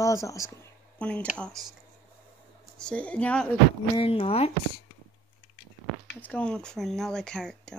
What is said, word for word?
I was asking, wanting to ask. So now we're not. Let's go and look for another character.